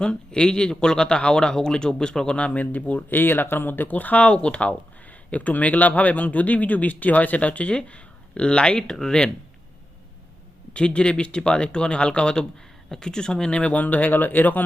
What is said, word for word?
দেখুন এই যে কলকাতা, হাওড়া, হুগলি, চব্বিশ পরগনা, মেদিনীপুর এই এলাকার মধ্যে কোথাও কোথাও একটু মেঘলাভাব এবং যদি কিছু বৃষ্টি হয় সেটা হচ্ছে যে লাইট রেন, ঝিরঝিরে বৃষ্টিপাত, একটুখানি হালকা হয়তো কিছু সময় নেমে বন্ধ হয়ে গেল, এরকম